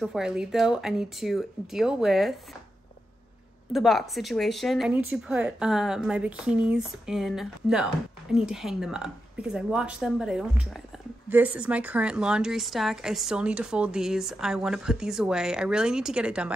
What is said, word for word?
Before I leave though, I need to deal with the box situation. I need to put uh, my bikinis in, no, I need to hang them up because I wash them, but I don't dry them. This is my current laundry stack. I still need to fold these. I want to put these away. I really need to get it done by